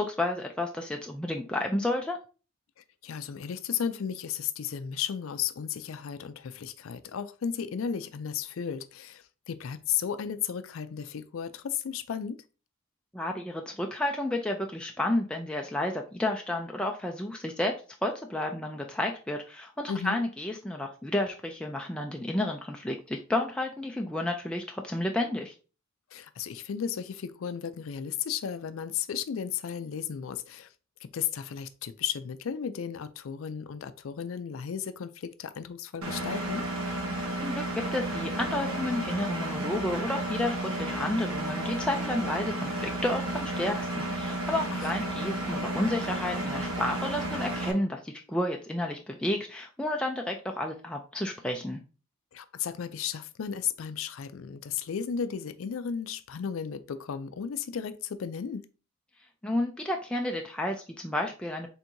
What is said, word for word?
Ausdrucksweise etwas, das jetzt unbedingt bleiben sollte? Ja, also um ehrlich zu sein, für mich ist es diese Mischung aus Unsicherheit und Höflichkeit, auch wenn sie innerlich anders fühlt. Wie bleibt so eine zurückhaltende Figur trotzdem spannend? Gerade ihre Zurückhaltung wird ja wirklich spannend, wenn sie als leiser Widerstand oder auch Versuch, sich selbst treu zu bleiben, dann gezeigt wird. Und so Mhm. kleine Gesten oder auch Widersprüche machen dann den inneren Konflikt sichtbar und halten die Figur natürlich trotzdem lebendig. Also ich finde, solche Figuren wirken realistischer, wenn man zwischen den Zeilen lesen muss. Gibt es da vielleicht typische Mittel, mit denen Autorinnen und Autorinnen leise Konflikte eindrucksvoll gestalten? Zum Glück gibt es die Andeutungen, innere Monologe oder auch widersprüchliche Handlungen, die zeigen dann leise Konflikte oft am stärksten. Aber auch kleine Gesten oder Unsicherheiten in der Sprache lassen dann erkennen, dass die Figur jetzt innerlich bewegt, ohne dann direkt auch alles abzusprechen. Und sag mal, wie schafft man es beim Schreiben, dass Lesende diese inneren Spannungen mitbekommen, ohne sie direkt zu benennen? Nun, wiederkehrende Details wie zum Beispiel eine